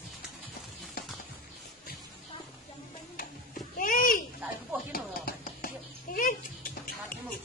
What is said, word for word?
Hey! Tại cái bộ kia nó rồi. Cái gì? Bạn cái mực.